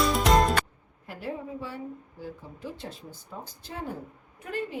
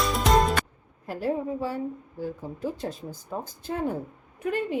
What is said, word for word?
Hello everyone, welcome to Chashma's Talks channel. Today we